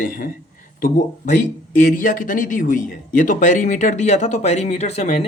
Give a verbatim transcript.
हैं तो वो भाई एरिया कितनी दी हुई है, ये तो पेरीमीटर दिया था तो पेरीमीटर से मैंने